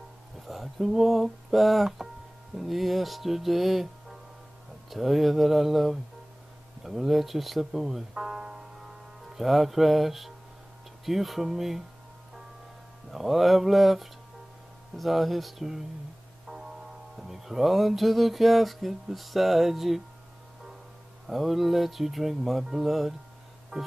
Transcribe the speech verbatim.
If I could walk back into yesterday, I'd tell you that I love you, never let you slip away. The car crash took you from me. Now all I have left is our history. Let me crawl into the casket beside you. I would let you drink my blood